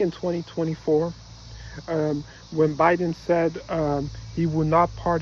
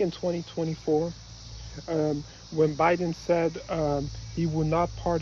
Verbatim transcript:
in twenty twenty-four, um, when Biden said um, he would not pardon